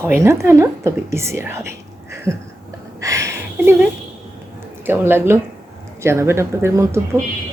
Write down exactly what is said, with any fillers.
হয় না তা না, তবে ইজিয়ার হয়। এনিওয়ে, কেমন লাগলো জানাবেন আপনাদের মন্তব্য।